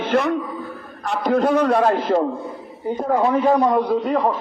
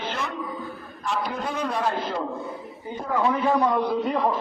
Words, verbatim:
আত্মীয় স্বজন যারা আইসন এইসব অসমীয়ার মানুষ যদি